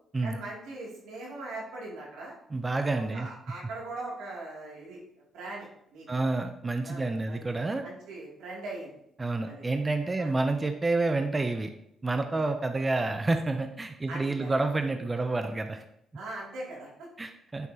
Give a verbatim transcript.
హ్మ్. కానీ మంచి స్నేహం ఏర్పడిందక్కడ. బాగా ఒక అండి. అక్కడ కూడా ఒక ఇది ప్రాణి ఆ! నీకు. ఆ! మంచిదండి అది అది కూడా. మంచి ఫ్రెండయింది. అవును. అది. ఏంటంటే ఆ! మనం చెప్పేవే వింటాయి ఇవి. మనతో పెద్దగా ఇప్పుడు అది ఈళ్ళు కరెక్ట్. గొడవ పడినట్టు గొడవ పడరు కదా! ఆ! అంతే కదా!